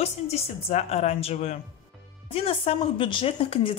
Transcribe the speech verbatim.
восемьдесят за оранжевую. Один из самых бюджетных кандидатов